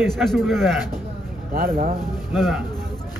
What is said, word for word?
காசு கொடுக்குறதா காரணம் என்னதான்